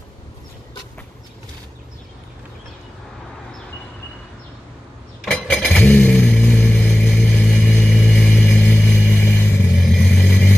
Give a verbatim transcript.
(no speech)